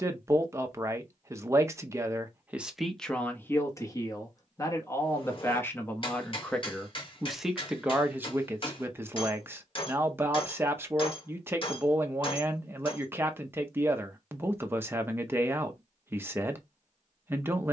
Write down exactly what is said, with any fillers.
stood bolt upright, his legs together, his feet drawn heel to heel, not at all in the fashion of a modern cricketer who seeks to guard his wickets with his legs. "Now, Bob Sapsworth, you take the bowling one end and let your captain take the other. We're both of us having a day out," he said, "and don't let